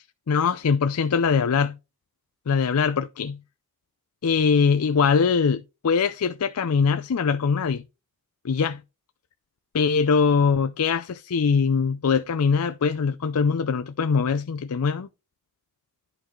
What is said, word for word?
No, cien por ciento la de hablar, la de hablar, porque eh, igual puedes irte a caminar sin hablar con nadie y ya. Pero, ¿qué haces sin poder caminar? Puedes hablar con todo el mundo, pero no te puedes mover sin que te muevan.